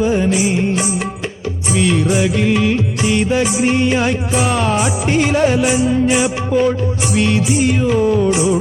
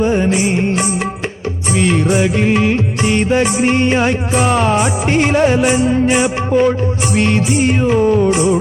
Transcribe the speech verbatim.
വിറകിൽ ചിതഗ്നിയായി കാട്ടിലലഞ്ഞപ്പോൾ വിധിയോടു